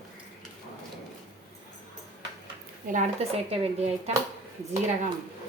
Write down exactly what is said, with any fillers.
இதில் அடுத்து சேர்க்க வேண்டிய ஐட்டம் ஜீரகம்.